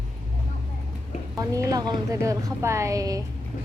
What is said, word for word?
ตอนนี้เรากำลังจะเดินเข้าไป